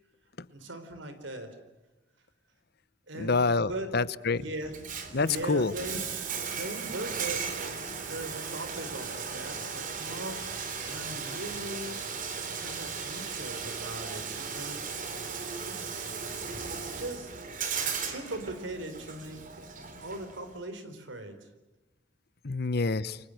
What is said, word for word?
and something like that. And The, but that's great. yeah, That's yeah, cool. then then there's a there's a topic of that. It's not like really kind of details about it because it's just too complicated to make all the calculations for it. Yes.